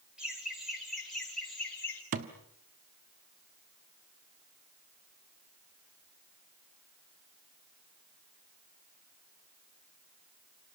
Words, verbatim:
(no speech)